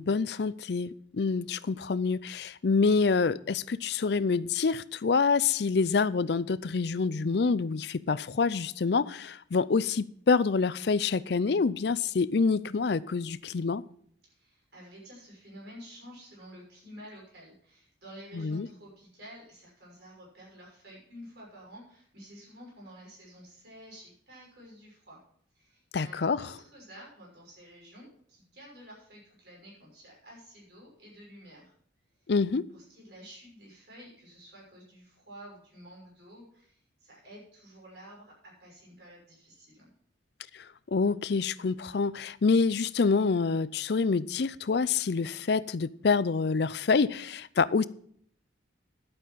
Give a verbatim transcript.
Bonne santé, mmh, je comprends mieux. Mais, heu, est-ce que tu saurais me dire, toi, si les arbres dans d'autres régions du monde où il fait pas froid justement, vont aussi perdre leurs feuilles chaque année ou bien c'est uniquement à cause du climat? À vrai dire, ce phénomène change selon le climat local. Dans les régions Oui. tropicales, certains arbres perdent leurs feuilles une fois par an, mais c'est souvent pendant la saison sèche et pas à cause du froid. Il y a D'accord. d'autres arbres dans ces régions qui gardent leurs feuilles toute l'année quand il y a assez d'eau et de lumière. Pour Mmh. ce qui est de la chute des feuilles, que ce soit à cause du froid ou du manque d'eau, ça aide toujours l'arbre à passer une période difficile. OK, je comprends. Mais justement, heu, tu saurais me dire, toi, si le fait de perdre, leurs feuilles va